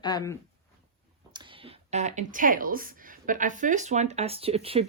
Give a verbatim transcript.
um, uh, entails. But I first want us to attribute